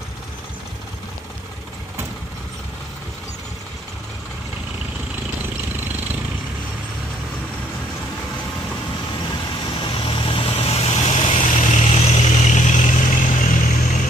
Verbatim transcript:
(no speech)